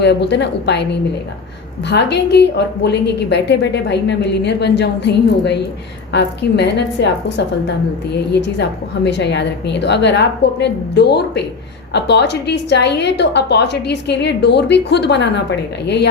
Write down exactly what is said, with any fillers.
बोलते ना उपाय नहीं मिलेगा। भागेंगे और बोलेंगे कि बैठे बैठे भाई मैं मिलीनियर बन जाऊं, नहीं होगा। ये आपकी मेहनत से आपको सफलता मिलती है, ये चीज़ आपको हमेशा याद रखनी है। तो अगर आपको अपने डोर पे अपॉर्चुनिटीज़ चाहिए तो अपॉर्चुनिटीज़ के लिए डोर भी खुद बनाना पड़ेगा, ये